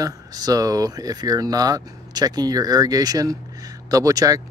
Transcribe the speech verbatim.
So if you're not checking your irrigation, double check